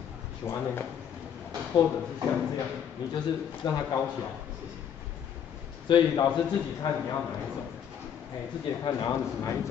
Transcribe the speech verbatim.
喜欢呢，或者是像这样，你就是让它高小。所以老师自己看你要哪一种，哎，自己看你要哪一种。